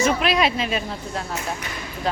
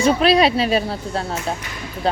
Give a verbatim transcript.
Прыгать, наверное, туда надо. Туда.